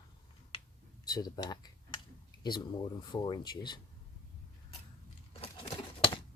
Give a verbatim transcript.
to the back isn't more than four inches.